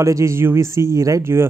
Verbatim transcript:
College is U V C E, right? You